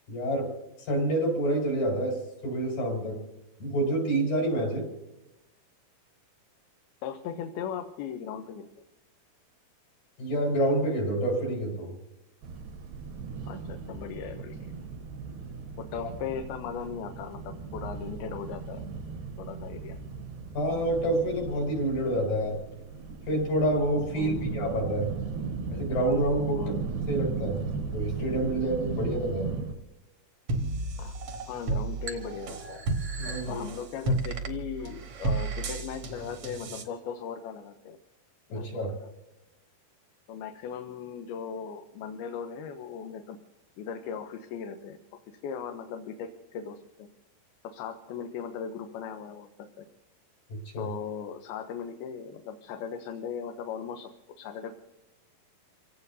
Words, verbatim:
यार संडे तो पूरा ही चले जाता है सुबह से शाम तक। वो जो तीन चार ही मैच है। टर्फ पे खेलते हो आपकी ग्राउंड पे खेलते या ग्राउंड पे खेलता हूँ, टर्फ पे नहीं खेलता हूँ। हो? अच्छा अच्छा, बढ़िया है बढ़िया है। वो टर्फ पे इतना मजा नहीं आता, मतलब थोड़ा लिमिटेड हो जाता है थोड़ा सा एरिया। हाँ, टर्फ पे तो बहुत ही लिमिटेड हो जाता है। फिर थोड़ा वो फील भी नहीं आ पाता है। ऐसे ग्राउंड ग्राउंड हो तो हाँ सही लगता है। कोई स्टेडियम मिल जाए तो बढ़िया रहता है। हाँ, ग्राउंड पे बढ़िया रहता है। तो हम लोग क्या करते हैं कि क्रिकेट मैच लगाते हैं, मतलब दस दस ओवर का लगाते हैं, दस अच्छा। ओवर का। तो मैक्सिमम जो बंदे लोग हैं वो मतलब इधर के ऑफिस के ही रहते हैं, ऑफिस के और मतलब बीटेक के दोस्त हैं। सब साथ में मिलके मतलब एक ग्रुप बनाया हुआ है वो करते हैं। अच्छा। तो साथ में मिलके मतलब सैटरडे संडे मतलब ऑलमोस्ट सब सैटरडे